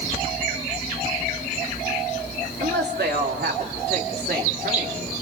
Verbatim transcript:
Unless they all happen to take the same train.